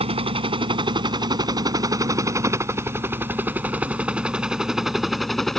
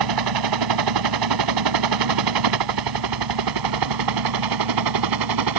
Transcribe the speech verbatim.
(no speech)